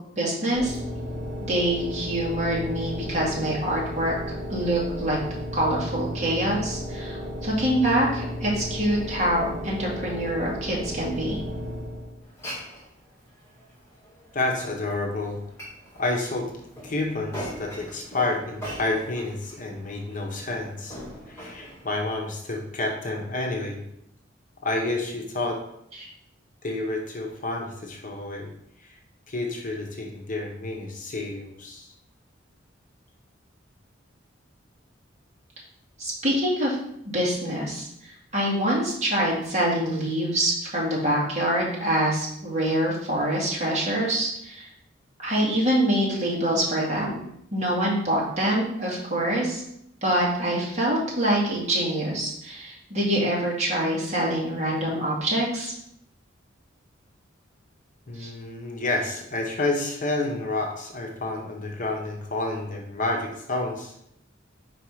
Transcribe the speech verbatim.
business. They humored me because my artwork looked like colorful chaos. Looking back, it's cute how entrepreneurial kids can be. That's adorable. I saw coupons that expired in five minutes and made no sense. My mom still kept them anyway. I guess she thought they were too funny to throw away. Kids really think they're mini serious. Speaking of business, I once tried selling leaves from the backyard as rare forest treasures. I even made labels for them. No one bought them, of course, but I felt like a genius. Did you ever try selling random objects? Mm, yes, I tried selling rocks I found on the ground and calling them magic stones.